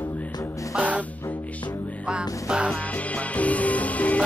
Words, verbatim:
Bam. Bam. Bam.